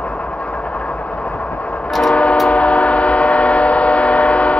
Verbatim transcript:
(no speech)